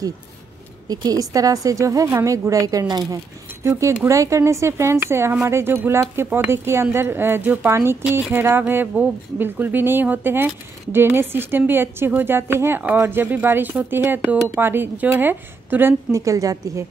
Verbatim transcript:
की। देखिए इस तरह से जो है हमें गुड़ाई करना है, क्योंकि गुड़ाई करने से फ्रेंड्स हमारे जो गुलाब के पौधे के अंदर जो पानी की ठहराव है वो बिल्कुल भी नहीं होते हैं, ड्रेनेज सिस्टम भी अच्छे हो जाते हैं और जब भी बारिश होती है तो पानी जो है तुरंत निकल जाती है।